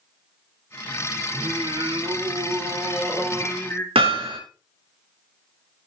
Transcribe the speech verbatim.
(no speech)